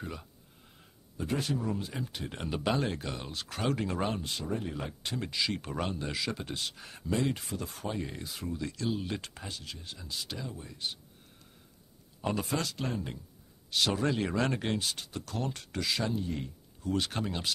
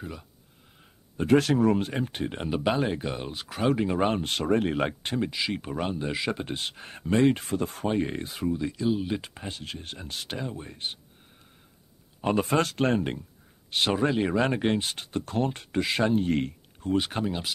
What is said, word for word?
popular. The dressing-rooms emptied, and the ballet girls, crowding around Sorelli like timid sheep around their shepherdess, made for the foyer through the ill-lit passages and stairways. On the first landing, Sorelli ran against the Comte de Chagny, who was coming upstairs.